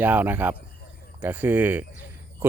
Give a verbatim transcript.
ยาวนะครับก็คือ